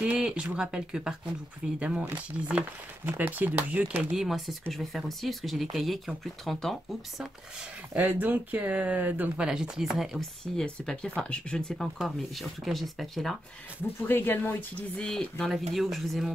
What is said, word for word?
Et je vous rappelle que par contre, vous pouvez évidemment utiliser du papier de vieux cahier. Moi, c'est ce que je vais faire aussi, parce que j'ai des cahiers qui ont plus de trente ans. Oups. Euh, donc, euh, donc voilà, j'utiliserai aussi ce papier. Enfin, je, je ne sais pas encore, mais en tout cas, j'ai ce papier-là. Vous pourrez également utiliser, dans la vidéo que je vous ai montré,